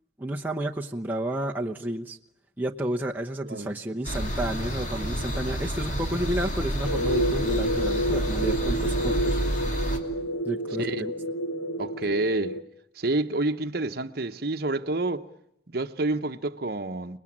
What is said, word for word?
Uno estaba muy acostumbrado a, a los reels y a toda esa, a esa Claro. satisfacción instantánea, esa dopamina instantánea. Esto es un poco similar, pero es una forma muy diferente de la, de la lectura, como leer cuentos cortos de cosas que te Sí, gustan. ok. Sí, oye, qué interesante. Sí, sobre todo yo estoy un poquito con,